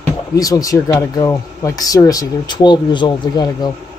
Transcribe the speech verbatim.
These ones here gotta go. Like, seriously, they're twelve years old. They gotta go.